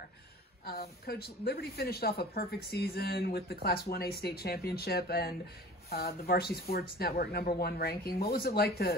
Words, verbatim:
Um, Coach, Liberty finished off a perfect season with the Class one A state championship and uh, the Varsity Sports Network number one ranking. What was it like to